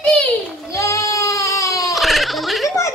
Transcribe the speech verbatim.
Yay!